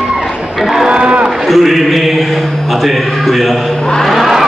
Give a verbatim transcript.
Good evening, ate, kuya.